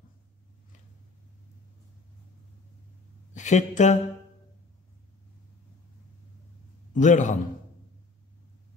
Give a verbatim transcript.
ستة درهم.